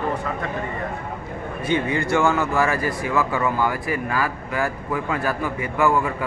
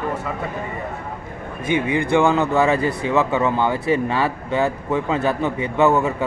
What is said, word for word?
સાર્થક કરી રહ્યા છે. જી, વીર જવાનો દ્વારા જે સેવા કરવામાં આવે છે, નાત ભાત કોઈ પણ જાતનો ભેદભાવ વગર